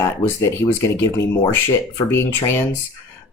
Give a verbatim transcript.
that was that he was going to give me more shit for being trans.